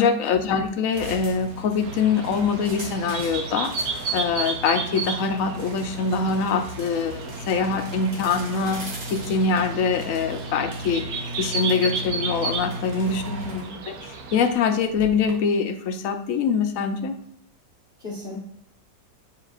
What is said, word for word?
Özellikle, eee, COVID'in olmadığı bir senaryoda, eee, belki daha rahat ulaşım, daha rahat, ııı, seyahat imkânı, gittiğin yerde, eee, belki işini de götürebilme olanaklarını düşündüğümüzde yine tercih edilebilir bir fırsat değil mi sence? Kesin.